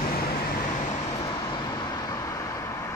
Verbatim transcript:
(no speech)